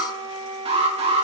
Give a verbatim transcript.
(no speech)